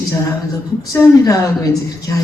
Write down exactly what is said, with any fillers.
자, 그래서 북전이라고 왠지 그렇게